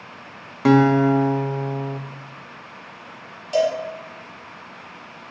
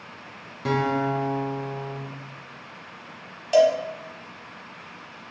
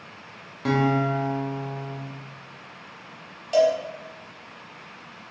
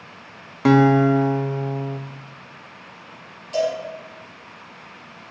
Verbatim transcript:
(no speech)